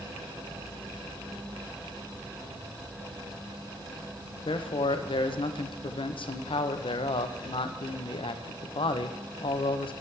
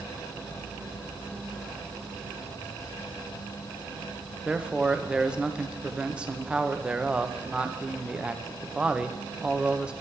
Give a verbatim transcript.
Therefore, there is nothing to prevent some power thereof not being the act of the body, although this